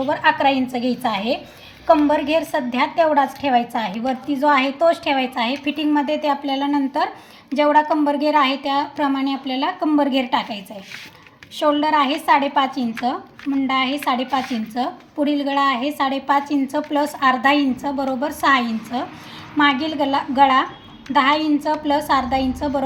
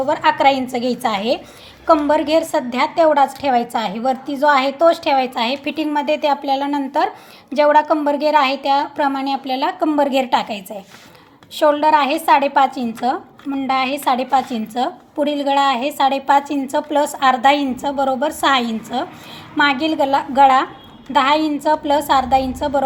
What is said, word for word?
वर अकरा इंच घ्यायचा आहे. कंबर घेर सध्या तेवढाच ठेवायचा आहे, वरती जो आहे तोच ठेवायचा आहे. फिटिंगमध्ये ते आपल्याला नंतर जेवढा कंबर घेर आहे त्याप्रमाणे आपल्याला कंबर घेर टाकायचा आहे. शोल्डर आहे साडेपाच इंच, मुंडा आहे साडेपाच इंच, पुढील गळा आहे साडेपाच इंच प्लस अर्धा इंच बरोबर सहा इंच, मागील गला गळा दहा इंच प्लस अर्धा इंच बरोबर